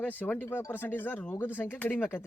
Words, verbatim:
Seventy five percentage ರೋಗದ ಸಂಖ್ಯೆ ಕಡಿಮೆ ಆಕೈತಿ.